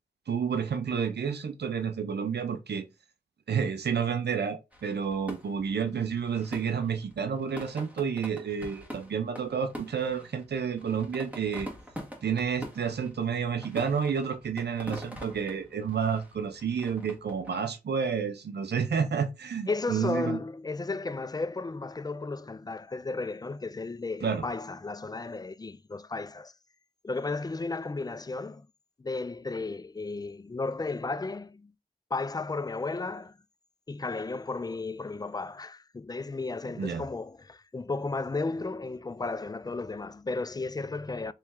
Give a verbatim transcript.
Tú, por ejemplo, ¿de qué sector eres de Colombia? Porque eh, sin ofender, ¿ah? Pero como que yo al principio pensé que eras mexicano por el acento y eh, también me ha tocado escuchar gente de Colombia que tiene este acento medio mexicano y otros que tienen el acento que es más conocido, que es como más, pues, no sé. No Esos sé si... son, ese es el que más se ve por, más que todo por los cantantes de reggaetón, que es el de el Claro, Paisa, la zona de Medellín, los paisas. Lo que pasa es que yo soy una combinación de entre eh, norte del valle, paisa por mi abuela y caleño por mi, por mi papá. Entonces mi acento es ya. como un poco más neutro en comparación a todos los demás. Pero sí es cierto que